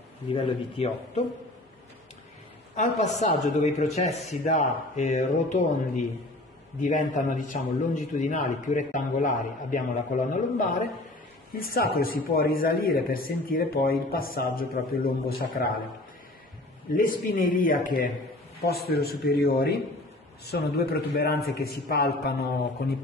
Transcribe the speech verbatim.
livello di T otto. Al passaggio dove i processi da eh, rotondi diventano, diciamo, longitudinali, più rettangolari, abbiamo la colonna lombare. Il sacro si può risalire per sentire poi il passaggio proprio lombosacrale. Le spine iliache postero superiori sono due protuberanze che si palpano con i